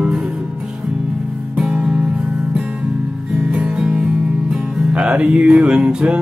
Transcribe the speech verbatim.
How do you intend